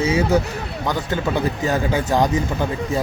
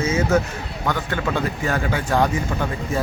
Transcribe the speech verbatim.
ഏത് മതത്തിൽപ്പെട്ട വ്യക്തിയാകട്ടെ, ജാതിയിൽപ്പെട്ട വ്യക്തിയാകട്ടെ,